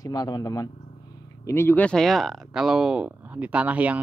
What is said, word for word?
maksimal teman-teman. Ini juga saya kalau di tanah yang